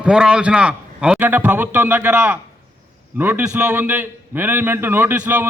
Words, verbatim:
పోరాల్సిన అవసరం ప్రభుత్వం దగ్గర నోటీసులో ఉంది, మేనేజ్మెంట్ నోటీసులో ఉంది.